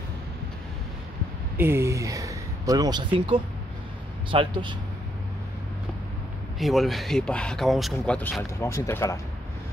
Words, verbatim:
Y volvemos a cinco saltos y, volve, y pa, acabamos con cuatro saltos. Vamos a intercalar.